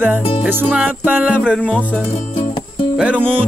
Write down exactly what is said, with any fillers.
Es una palabra hermosa, pero muy